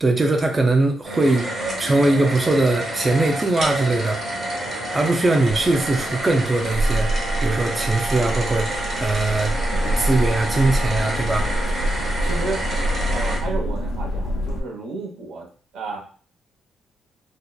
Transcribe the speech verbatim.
对，就是他可能会成为一个不错的贤内助啊之类的，而不需要你去付出更多的一些，比如说情绪啊，包括呃资源啊、金钱啊，对吧？其实，呃，还有我才发现，就是龙虎啊。